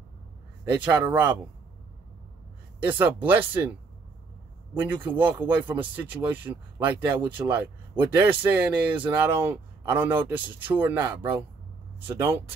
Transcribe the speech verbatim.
They try to rob them. It's a blessing when you can walk away from a situation like that with your life. What they're saying is, and I don't, I don't know if this is true or not, bro. So don't